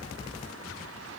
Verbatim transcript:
(no speech)